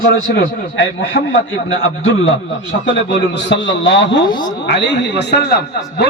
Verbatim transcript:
করেছিলেন এই মুহাম্মদ ইবনে আব্দুল্লাহ, সকলে বলুন সাল্লাল্লাহু আলাইহি ওয়াসাল্লাম।